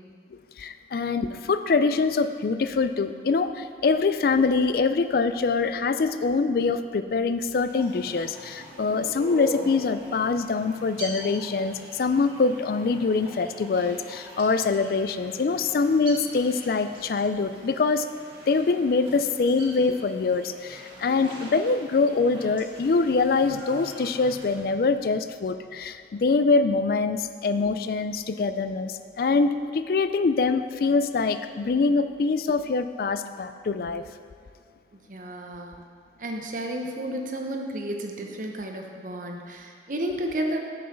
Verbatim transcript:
And food traditions are beautiful too. You know, every family, every culture has its own way of preparing certain dishes. Uh, some recipes are passed down for generations, some are cooked only during festivals or celebrations. You know, some meals taste like childhood because they've been made the same way for years. And when you grow older, you realize those dishes were never just food. They were moments, emotions, togetherness, and recreating them feels like bringing a piece of your past back to life. Yeah, and sharing food with someone creates a different kind of bond. Eating together